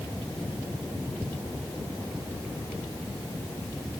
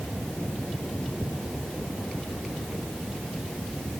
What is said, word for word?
(no speech)